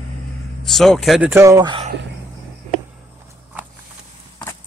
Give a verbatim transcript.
Soaked head to toe.